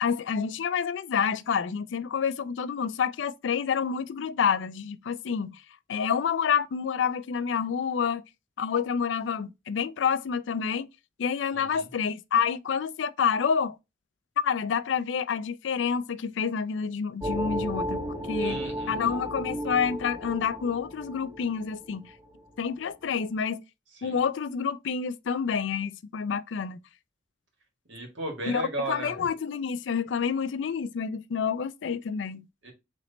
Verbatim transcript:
a, a gente tinha mais amizade, claro, a gente sempre conversou com todo mundo, só que as três eram muito grudadas, tipo assim, é, uma morava, morava aqui na minha rua, a outra morava bem próxima também, e aí andava as Uhum. três. Aí quando separou, cara, dá pra ver a diferença que fez na vida de, de uma e de outra, porque cada Uhum. uma começou a entrar, andar com outros grupinhos, assim, sempre as três, mas com Sim. outros grupinhos também, aí isso foi bacana. E, pô, bem E eu legal, reclamei né? muito no início, eu reclamei muito no início, mas no final eu gostei também.